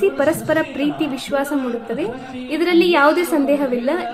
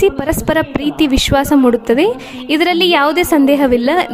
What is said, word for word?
ಪರಸ್ಪರ ಪ್ರೀತಿ ವಿಶ್ವಾಸ ಮೂಡುತ್ತದೆ. ಇದರಲ್ಲಿ ಯಾವುದೇ ಸಂದೇಹವಿಲ್ಲ.